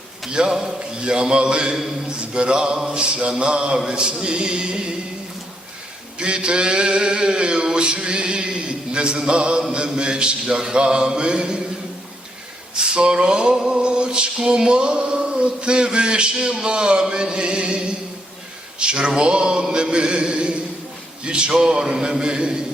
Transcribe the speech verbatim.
Як я малим збирався навесні піти у світ незнаними шляхами, сорочку мати вишила мені червоними і чорними